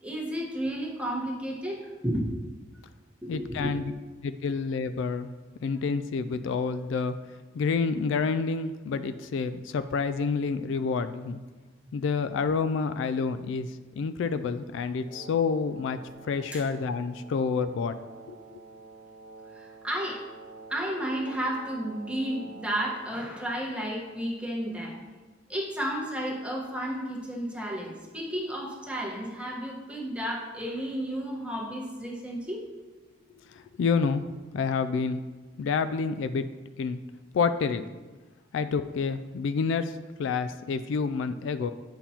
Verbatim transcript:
Is it really complicated? It can be little labor intensive with all the grind, grinding, but it's a surprisingly rewarding. The aroma alone is incredible and it's so much fresher than store bought. I I might have to give that a try like weekend then. It sounds like a fun kitchen challenge. Speaking of challenge, have you picked up any new hobbies recently? You know, I have been dabbling a bit in pottery. I took a beginner's class a few months ago